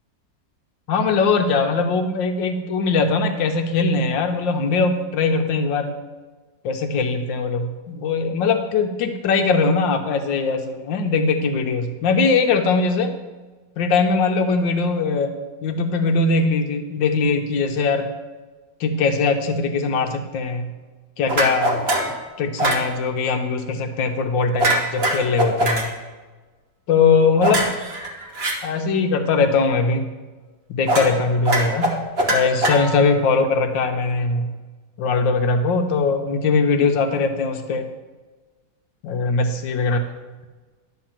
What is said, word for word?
हाँ मतलब और क्या, मतलब वो एक एक वो मिल जाता ना कैसे खेलने हैं यार, मतलब हम भी ट्राई करते हैं एक बार, कैसे खेल लेते हैं वो लोग वो, मतलब किक ट्राई कर रहे हो ना आप ऐसे ऐसे हैं देख देख के वीडियोस, मैं भी यही करता हूँ जैसे फ्री टाइम में मान लो कोई वीडियो यूट्यूब पे वीडियो देख ली थी, देख ली कि जैसे यार किक कैसे अच्छे तरीके से मार सकते हैं, क्या क्या ट्रिक्स हैं जो कि हम यूज़ कर सकते हैं फुटबॉल टाइम जब खेल रहे होते हैं, तो मतलब ऐसे ही करता रहता हूँ मैं भी, देखता रहता हूँ वीडियो वगैरह, इंस्टा इंस्टा भी फॉलो कर रखा है मैंने रोनाल्डो वगैरह को, तो उनके भी वीडियोस आते रहते हैं उस पर, मेस्सी वगैरह।